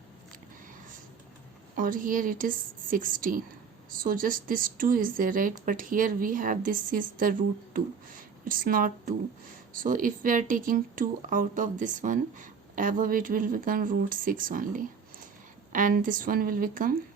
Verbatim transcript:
or here it is sixteen. So just this two is there, right? But here we have this is the root two, it's not two. So if we are taking two out of this one, above it will become root six only, and this one will become